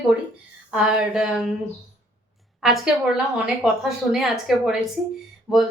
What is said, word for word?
করি। আর আজকে পড়লাম, অনেক কথা শুনে আজকে পড়েছি। বল